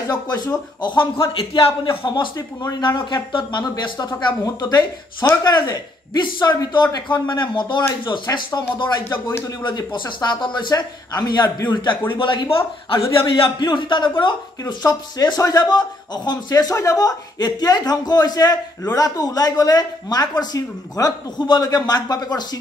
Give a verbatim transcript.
ৰাইজক কৈছো অসমখন এতিয়া আপুনি সমষ্টি পুনৰ্নিৰ্ধাৰণৰ ক্ষেত্ৰত মানুহ ব্যস্ত থকা মুহূৰ্ততে চৰকাৰে যে বিশ্বৰ ভিতৰত এখন মানে মদ ৰাজ্য শ্ৰেষ্ঠ মদ ৰাজ্য গঢ়ি তুলিবলৈ যি প্ৰচেষ্টা হাতত লৈছে আমি ইয়াৰ বিৰোধিতা কৰিব লাগিব আৰু যদি আমি ইয়াৰ বিৰোধিতা নকৰো কিন্তু সব শেষ হৈ যাব অসম শেষ হৈ যাব এতিয়াই ধ্বংস হৈছে লৰাটো ওলাই গলে মাকৰ ঘৰত নুখুবলৈকে মাক বাপেকৰ